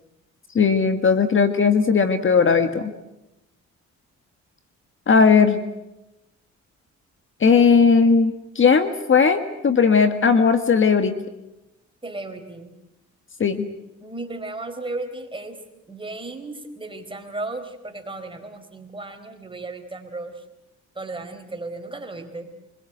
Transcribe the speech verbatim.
Sí, entonces creo que ese sería mi peor hábito. A ver, eh, ¿quién fue tu primer amor celebrity? Celebrity. Sí. Mi primer amor celebrity es James de Big Time Rush, porque cuando tenía como cinco años yo veía Big Time Rush, todo lo dan en Nickelodeon. ¿Nunca te lo viste?